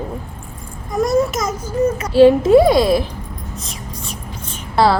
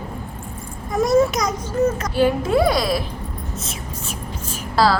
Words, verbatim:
ఏంటి